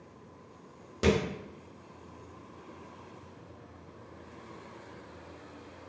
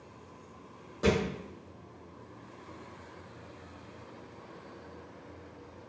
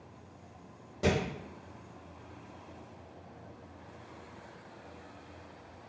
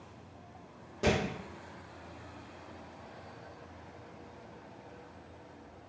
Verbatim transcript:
(no speech)